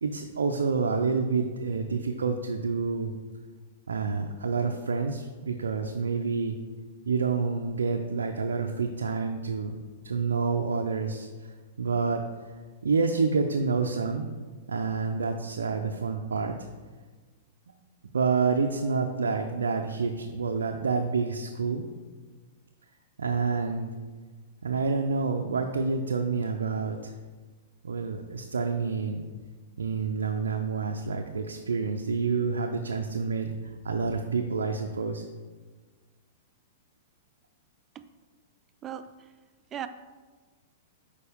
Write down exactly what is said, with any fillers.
It's also a little bit uh, difficult to do uh, a lot of friends because maybe you don't get like a lot of free time to to know others. But yes, you get to know some, and that's uh, the fun part. But it's not like that huge, well, that that big school. and and I don't know, what can you tell me about, well, studying in in La UNAM was like the experience? Do you have the chance to meet a lot of people, I suppose? Well, yeah,